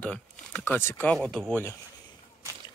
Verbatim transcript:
Да. Така цікава доволі.